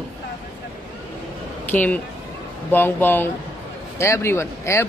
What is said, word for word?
Kim, Bong Bong, everyone. Every